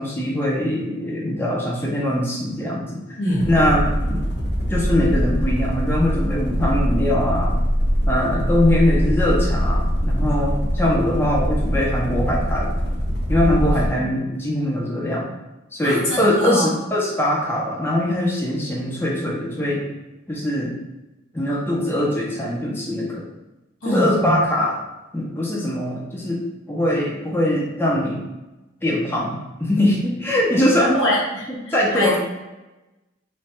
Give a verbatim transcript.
机会比较想随便乱吃这样子。嗯，那就是每个人不一样，很多人会准备无糖饮料啊，呃，冬天可以是热茶，然后像我的话，我会准备韩国海苔，因为韩国海苔几乎没有热量，所以二二十二十八卡吧，然后因为它就咸咸脆脆的，所以就是你要肚子饿嘴馋就吃那个，就是二十八卡，嗯，不是什么，就是不会不会让你变胖，你你就算再多。